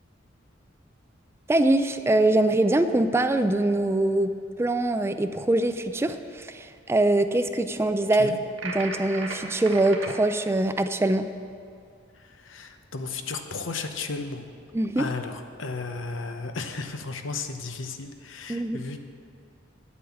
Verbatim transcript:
Salut, euh, j'aimerais bien qu'on parle de nos plans euh, et projets futurs. Euh, qu'est-ce que tu envisages dans ton futur euh, proche euh, actuellement? Dans mon futur proche actuellement. Mhm. Alors, euh, franchement, c'est difficile. Mhm. Vu